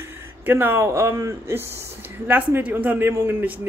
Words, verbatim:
Genau, ähm, ich lasse mir die Unternehmungen nicht nehmen.